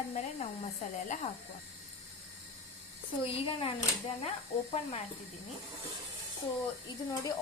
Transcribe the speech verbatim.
ಆದಮೇಲೆ ನಾವು ಮಸಾಲೆ ಎಲ್ಲ ಹಾಕುವ. ಸೊ ಈಗ ನಾನು ಇದನ್ನು ಓಪನ್ ಮಾಡ್ತಿದ್ದೀನಿ. ಸೊ ಇದು ನೋಡಿ